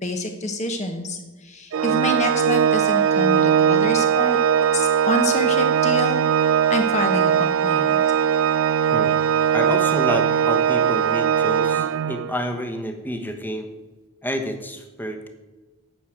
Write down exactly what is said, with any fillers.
basic decisions. If my next life doesn't come with a color sport sponsorship deal, I'm filing a complaint. Hmm. I also love how people make jokes if I were in a video game. Edits work.